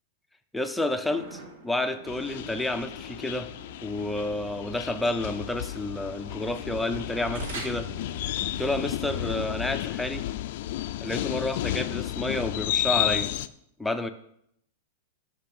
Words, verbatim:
يا اسطى دخلت وقعدت تقول لي انت ليه عملت فيه كده و... ودخل بقى المدرس ال- الجغرافيا وقال لي انت ليه عملت فيه كده. قلت له يا مستر آه، انا قاعد في حالي، لقيته مره واحده جايب ازازه ميه وبيرشها عليا بعد ما